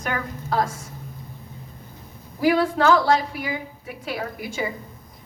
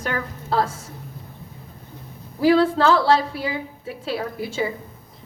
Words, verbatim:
serve us. We must not let fear dictate our future.